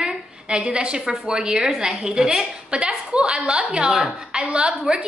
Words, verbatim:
And I did that shit for four years and I hated that's, it. But that's cool. I love y'all. I loved working